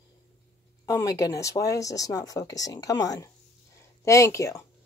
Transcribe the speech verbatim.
Oh my goodness, why is this not focusing? Come on. Thank you.